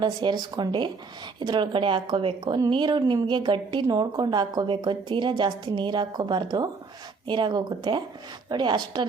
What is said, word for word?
ಸೇರಿಸ್ಕೊಂಡು ಇದರೊಳಗಡೆ ಹಾಕ್ಕೋಬೇಕು. ನೀರು ನಿಮಗೆ ಗಟ್ಟಿ ನೋಡ್ಕೊಂಡು ಹಾಕ್ಕೋಬೇಕು, ತೀರಾ ಜಾಸ್ತಿ ನೀರು ಹಾಕ್ಕೋಬಾರ್ದು, ನೀರಾಗೋಗುತ್ತೆ ನೋಡಿ. ಅಷ್ಟರಲ್ಲಿ